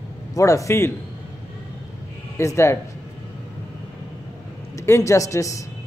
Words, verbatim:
what I feel is that the injustice